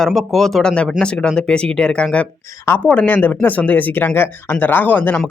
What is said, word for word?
ரொம்ப கோவத்தோட அந்த விட்னஸ் கிட்ட வந்து பேசிக்கிட்டே இருக்காங்க. அப்போ உடனே அந்த விட்னஸ் வந்து யோசிக்கிறாங்க, அந்த ராகவ் வந்து நமக்கு